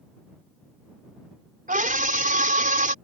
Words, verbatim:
(no speech)